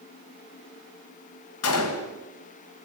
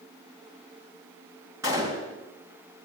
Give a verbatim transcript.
(no speech)